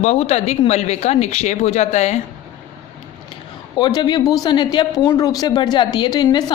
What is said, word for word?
बहुत अधिक मलबे का निक्षेप हो जाता है। और जब ये भू संहतियाँ पूर्ण रूप से बढ़ जाती है तो इनमें